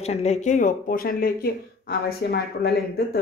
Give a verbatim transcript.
പോർഷനിലേക്ക് yoke പോർഷനിലേക്ക് ആവശ്യമായിട്ടുള്ള length